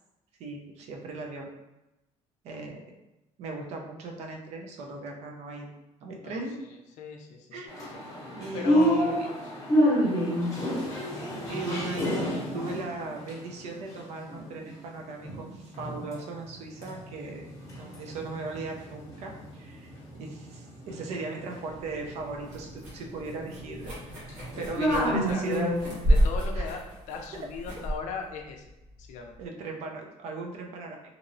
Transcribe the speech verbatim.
Sí, siempre el avión. Eh, Me gusta mucho estar en tren, solo que acá no hay, no hay No, tren. sí, sí, sí, sí. Pero Y y tuve la bendición de tomar unos trenes panorámicos fabulosos en Suiza, que no- de eso no me voy a olvidar nunca. Y s- ese sería mi transporte favorito si, tu- si pudiera elegir. Pero viviendo en esa ciudad, De todo lo que ha- te has subido hasta ahora es ese, básicamente. el tren pano- algún tren panorámico.